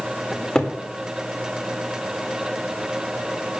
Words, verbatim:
(no speech)